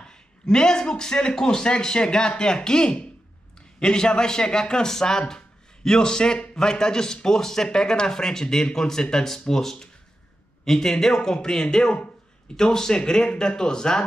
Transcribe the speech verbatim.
Mesmo que se ele consegue chegar até aqui, ele já vai chegar cansado. E você vai estar disposto, você pega na frente dele quando você está disposto. Entendeu? Compreendeu? Então o segredo da tosada